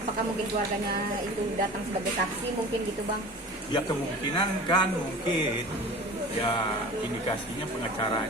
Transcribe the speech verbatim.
Apakah mungkin keluarganya itu datang sebagai saksi mungkin gitu Bang? Ya kemungkinan kan mungkin. Ya indikasinya pengacara